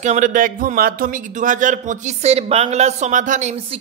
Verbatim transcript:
আমরা দেখব মাধ্যমিক দু হাজার পঁচিশের বাংলা সমাধান এমসি